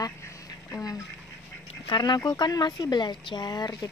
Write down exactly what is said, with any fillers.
um, karena aku kan masih belajar, jadi